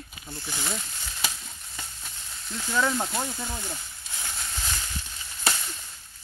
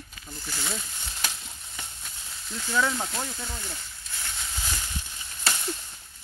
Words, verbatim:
A lo que se ve. Tienes que agarrar el macoyo, qué rollo.